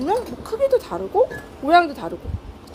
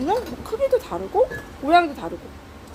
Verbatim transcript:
크기도 다르고 모양도 다르고